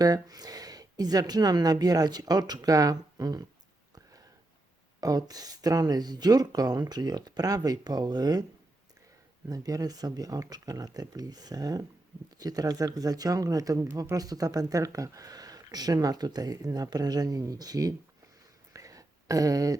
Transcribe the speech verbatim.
i zaczynam nabierać oczka od strony z dziurką, czyli od prawej poły. Nabiorę sobie oczka na tę plisę. Widzicie, teraz jak zaciągnę, to po prostu ta pętelka trzyma tutaj naprężenie nici.